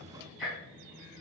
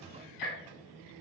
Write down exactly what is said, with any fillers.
(no speech)